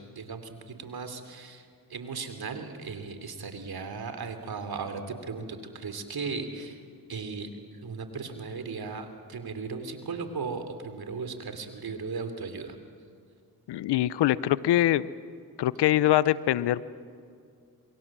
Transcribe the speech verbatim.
digamos, un poquito más emocional, eh, estaría adecuado. Ahora te pregunto, ¿tú crees que eh, una persona debería primero ir a un psicólogo o primero buscarse un libro de autoayuda? Híjole, creo que creo que ahí va a depender